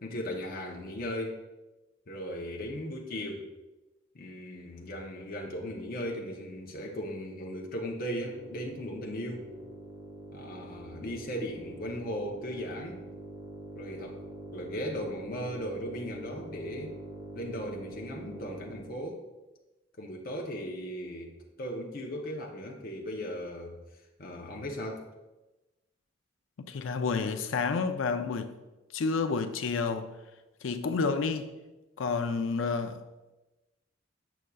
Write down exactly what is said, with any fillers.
ăn trưa tại nhà hàng nghỉ ngơi, rồi đến buổi chiều, ừm, gần gần chỗ mình nghỉ ngơi thì mình sẽ cùng mọi người trong công ty á, đến thung lũng tình yêu, à, đi xe điện quanh hồ thư giãn, rồi hoặc là ghé đồi Mộng Mơ, đồi Robin gần đó, để lên đồi thì mình sẽ ngắm toàn cảnh thành phố. Còn buổi tối thì tôi cũng chưa có kế hoạch nữa, thì bây giờ ờ, ông thấy sao? Thì là buổi sáng và buổi trưa buổi chiều thì cũng được đi. Còn ờ,